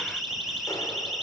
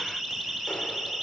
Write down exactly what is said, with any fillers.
(no speech)